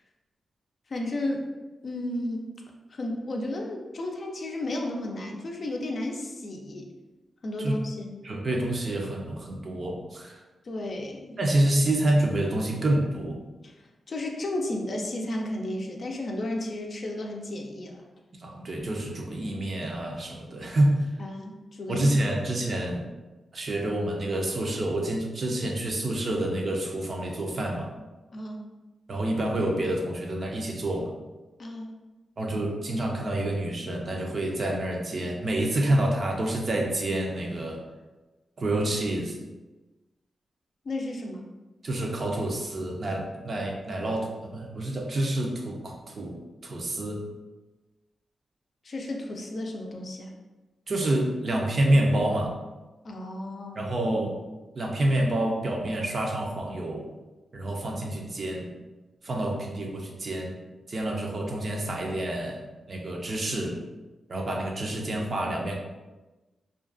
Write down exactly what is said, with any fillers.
反正，嗯，很我觉得中餐其实没有那么难，就是有点难洗很多就东西。准备东西很很多，对，但其实西餐准备的东西更多就是正经的西餐肯定是，但是很多人其实吃的都很简易了。啊。对，就是煮个意面啊什么的。啊，煮个意面。我之前之前学着我们那个宿舍，我经之前去宿舍的那个厨房里做饭嘛，啊然后一般会有别的同学在那儿一起做嘛，啊然后就经常看到一个女生，她就会在那儿煎，每一次看到她都是在煎那个 grilled cheese，那是什么？就是烤吐司，奶奶奶酪吐，不不是叫芝士吐吐吐司，是是吐司的什么东西啊？就是两片面包嘛，然哦后两片面包表面刷上黄油，然后放进去煎，放到平底锅去煎，煎了之后中间撒一点那个芝士，然后把那个芝士煎化，两边